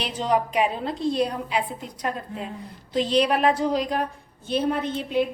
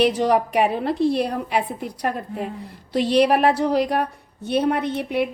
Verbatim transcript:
ये जो आप कह रहे हो ना कि ये हम ऐसे तिरछा करते हैं, तो ये वाला जो होएगा ये हमारी ये प्लेट